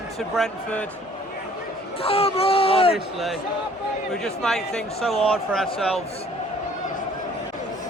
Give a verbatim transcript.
To Brentford. Come on! Honestly, we just make things so hard for ourselves.